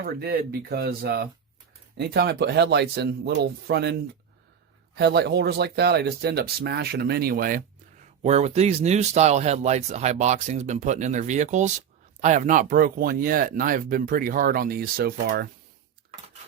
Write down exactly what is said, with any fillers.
never did because uh, anytime I put headlights in little front end headlight holders like that, I just end up smashing them anyway. Where with these new style headlights that Hyboxing's been putting in their vehicles, I have not broke one yet, and I have been pretty hard on these so far.